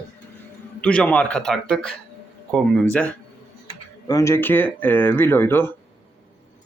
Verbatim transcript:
Duca marka taktık kombimize. Önceki e, Velo'ydu.